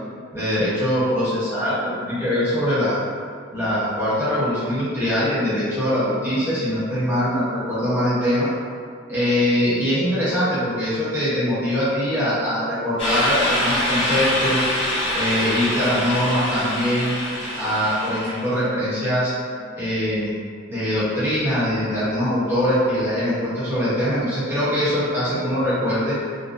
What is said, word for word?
de derecho procesal que tiene que ver sobre la, la cuarta revolución industrial y el derecho a la justicia, si no estoy mal, no recuerdo mal el tema. Eh, y es interesante porque eso te, te motiva a ti a, a recordar algunos conceptos, eh, irte a las normas también, a, por ejemplo, referencias eh, de doctrina, de, de algunos autores que hayan expuesto sobre el tema. Entonces creo que eso hace que uno recuerde